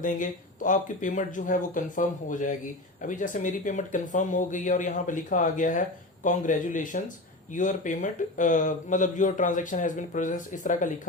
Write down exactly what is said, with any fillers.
देंगे तो आपकी पेमेंट जो है वो कंफर्म हो जाएगी। अभी जैसे मेरी पेमेंट कंफर्म हो गई है और यहाँ पे लिखा आ गया है कॉन्ग्रेचुलेशंस योर पेमेंट, मतलब your transaction has been processed, इस तरह का लिखा